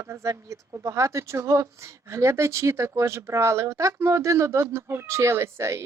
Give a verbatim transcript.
на замітку, багато чого глядачі також брали. Отак ми один од одного вчилися.